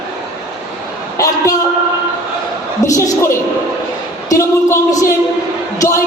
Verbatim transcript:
একটা বিশেষ করে তৃণমূল কংগ্রেসের জয়